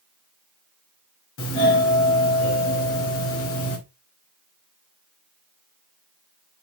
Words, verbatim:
(no speech)